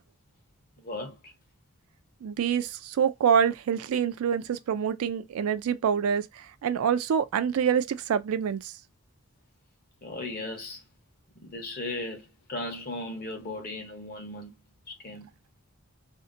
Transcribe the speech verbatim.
What? These so-called healthy influences promoting energy powders and also unrealistic supplements. Oh, yes. They say transform your body in a one month scheme.